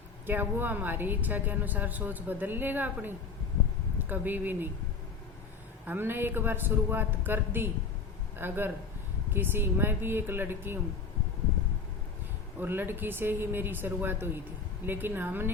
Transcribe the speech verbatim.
क्या वो हमारी इच्छा के अनुसार सोच बदल लेगा अपनी? कभी भी नहीं। हमने एक बार शुरुआत कर दी, अगर किसी, मैं भी एक लड़की हूँ और लड़की से ही मेरी शुरुआत हुई थी, लेकिन हमने